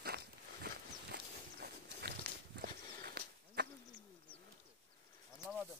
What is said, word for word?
Anlamadım.